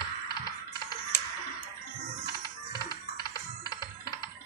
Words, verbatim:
(no speech)